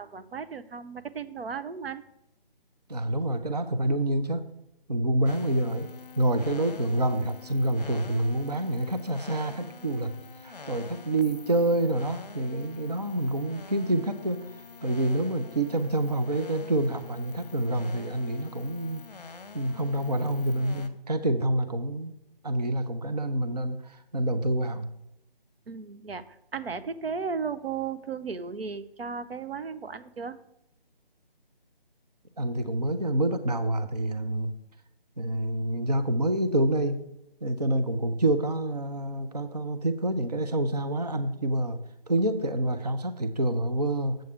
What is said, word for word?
quảng bá truyền thông, marketing rồi á, đúng không anh? À đúng rồi, cái đó thì phải đương nhiên chứ. Mình buôn bán bây giờ ngồi cái đối tượng gần, học sinh gần trường thì mình muốn bán những khách xa xa, khách du lịch, rồi khách đi chơi rồi đó, thì cái, cái đó mình cũng kiếm thêm khách chứ. Tại vì nếu mà chỉ chăm chăm vào cái, cái trường học và những khách gần gần thì anh nghĩ nó cũng không đâu vào đâu, cho nên cái truyền thông là cũng anh nghĩ là cũng cái nên mình nên nên đầu tư vào. Ừ, dạ. Anh đã thiết kế logo thương hiệu gì cho cái quán của anh chưa? Anh thì cũng mới mới bắt đầu à, thì uh, do cũng mới ý tưởng đây cho nên cũng cũng chưa có có, có thiết kế những cái sâu xa quá. Anh chỉ vừa thứ nhất thì anh vào khảo sát thị trường ở